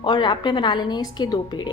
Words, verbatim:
और आपने बना लेने इसके दो पेड़े।